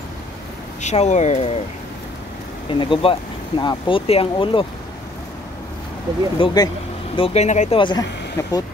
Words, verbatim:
shower. Pinaguba na puti ang ulo. Dugay. Dugay na kayo ito, asa? Na puti.